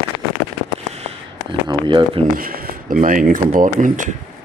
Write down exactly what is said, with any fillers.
Now we open the main compartment.